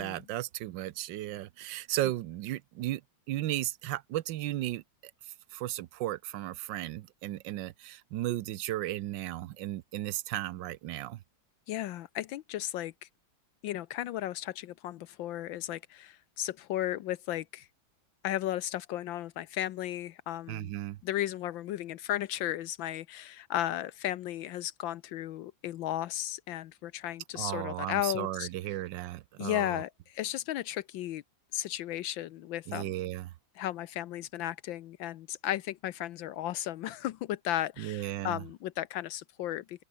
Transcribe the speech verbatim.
that. That's too much, yeah. So you you you need s ho what do you need, eh, f for support from a friend in in a mood that you're in now, in in this time right now? Yeah, I think just, like, you know, kinda what I was touching upon before is, like, support with, like I have a lotta stuff going on with my family, um, Mhm. the reason why we're moving in furniture is my, uh, family has gone through a loss, and we're trying to sort all Oh, that I'm out. sorry to hear that. Oh. Yeah, it's just been a tricky situation with, um, Yeah. how my family's been acting, and I think my friends are awesome with that, Yeah. um, with that kinda support bec